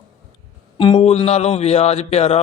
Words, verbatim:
ਮੂਲ ਨਾਲੋਂ ਵਿਆਜ ਪਿਆਰਾ